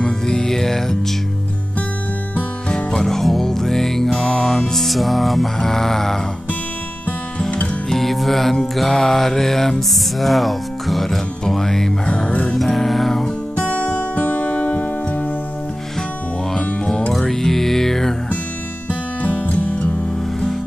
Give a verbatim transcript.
the edge, but holding on somehow. Even God himself couldn't blame her now. One more year,